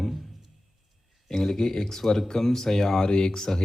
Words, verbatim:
எங்களுக்கு எக்ஸ் வர்க்கம் சை ஆறு எக்ஸ் ஆக